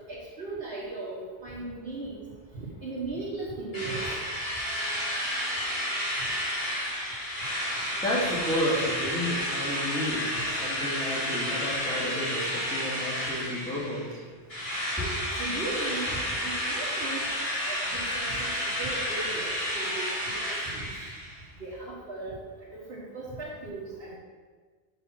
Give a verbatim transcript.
explore the idea of finding meanings in the meaningless images. That's the core of it, isn't it? Finding meaning. Something like the other side of it is the fear of absolutely purpose. Absolutely. And I think artists are such great ways to use images. They offer different perspectives and